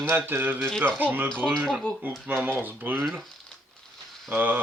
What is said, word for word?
Nat, elle avait peur que je me brûle ou que maman se brûle. Euh,